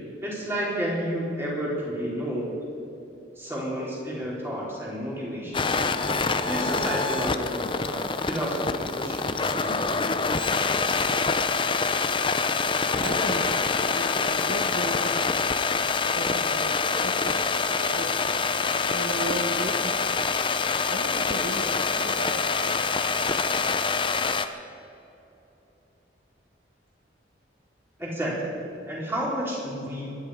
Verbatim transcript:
It's like, can you ever truly know someone's inner thoughts and motivations? It's a psychological, philosophical question. Definitely. It makes relationships so much more complex because in a relationship, empathy really matters. Exactly. And how much do we